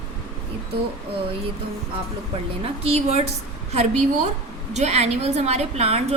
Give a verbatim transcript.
तो ये तो आप लोग पढ़ लेना। कीवर्ड्स, हर्बीवोर जो एनिमल्स हमारे प्लांट्स